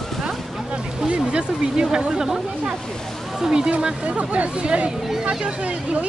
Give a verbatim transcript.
啊？不是，你这是 video 还是什么？是 video 吗？不是，它就是有一。